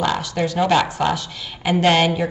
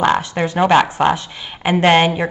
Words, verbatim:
slash. There's no backslash. And then you're